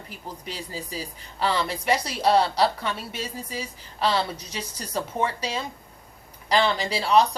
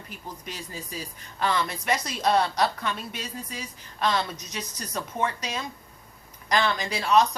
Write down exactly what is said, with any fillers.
people's businesses, um, especially uh, upcoming businesses, um, just to support them. Um, and then also